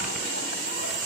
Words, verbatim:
(no speech)